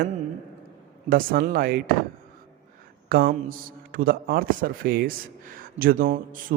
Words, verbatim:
When the sunlight comes to the earth surface, ਜਦੋਂ